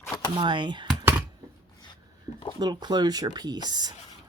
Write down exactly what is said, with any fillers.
my little closure piece.